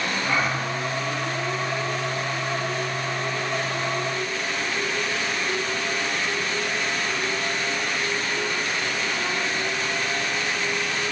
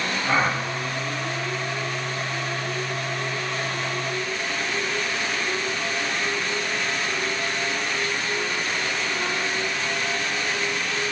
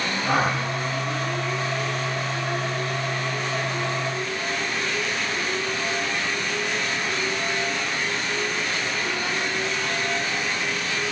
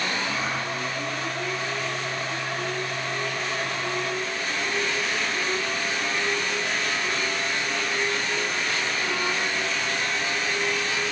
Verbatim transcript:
(no speech)